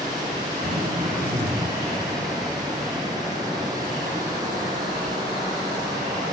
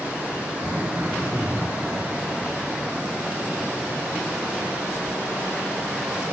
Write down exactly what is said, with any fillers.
(no speech)